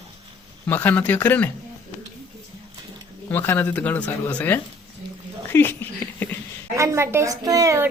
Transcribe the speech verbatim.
મખાના થયો ખરે ને મખાના થી તો ઘણું સારું હશે હે આન માટે